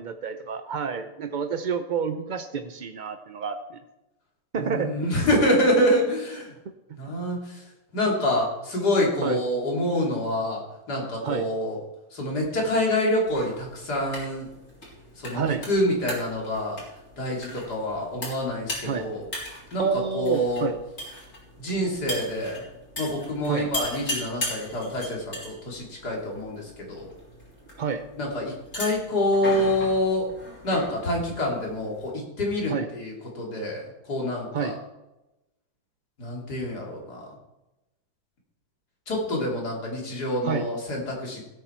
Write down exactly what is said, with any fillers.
だったりとか、はい、なんか私をこう動かしてほしいなっていうのがあってあなんかすごいこう、はい、思うのはなんかこう、はい、そのめっちゃ海外旅行にたくさんその行くみたいなのが大事とかは思わないですけど、はい、なんかこう、はい、人生で、まあ、僕も今にじゅうななさいで多分大成さんと年近いと思うんですけど、はい、なんか一回こうなんか短期間でもこう行ってみるっていうことで、はい、こうなんか、はい、なんていうんやろうな、ちょっとでもなんか日常の選択肢